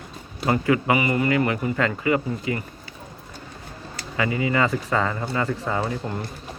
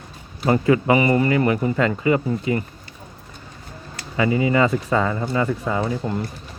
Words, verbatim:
บางจุดบางมุมนี่เหมือนคุณแผ่นเคลือบจริงๆอันนี้นี่น่าศึกษานะครับน่าศึกษาวันนี้ผม